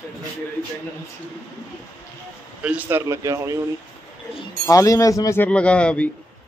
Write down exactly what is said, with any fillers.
Sir लग गया होनी होनी हाल ही में इसमें सिर लगा है अभी।